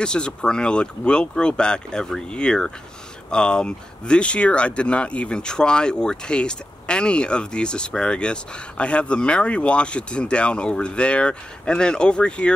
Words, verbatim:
This is a perennial that will grow back every year. Um, this year I did not even try or taste any of these asparagus. I have the Mary Washington down over there, and then over here